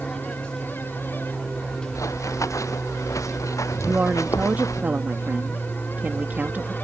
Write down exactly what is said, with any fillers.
You are an intelligent fellow, my friend. Can we count upon